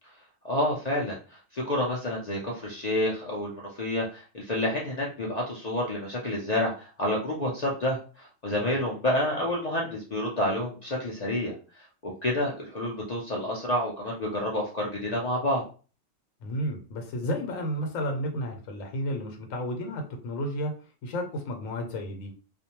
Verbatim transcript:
آه فعلًا، في قرى مثلًا زي كفر الشيخ أو المنوفية، الفلاحين هناك بيبعتوا صور لمشاكل الزرع على جروب واتساب ده، وزمايلهم بقى أو المهندس بيرد عليهم بشكل سريع، وبكده الحلول بتوصل أسرع وكمان بيجربوا أفكار جديدة مع بعض. إمم، بس إزاي بقى مثلًا نقنع الفلاحين اللي مش متعودين على التكنولوجيا يشاركوا في مجموعات زي دي؟